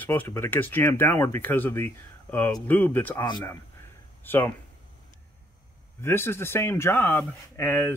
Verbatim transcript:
supposed to, but it gets jammed downward because of the uh, lube that's on them. So this is the same job as